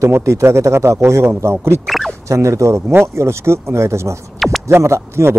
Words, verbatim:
と思っていただけた方は高評価のボタンをクリック、チャンネル登録もよろしくお願いいたします。じゃあまた次の動画